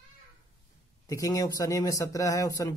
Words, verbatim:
देखेंगे option A में सत्रह है, ऑप्शन